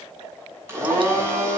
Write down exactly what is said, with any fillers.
(no speech)